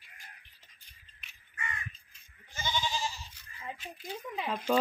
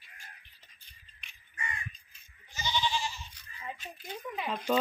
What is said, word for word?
അപ്പോൾ